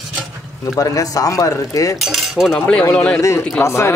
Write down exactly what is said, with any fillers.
இங்கே பாருங்கள் சாம்பார் இருக்குது. ஓ நம்மளே எவ்வளோ நேரம் எடுத்து ஊற்றிக்கலாம்.